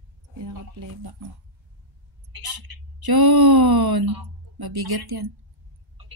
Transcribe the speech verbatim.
Pinaka-playback mo. John! Mabigat yan.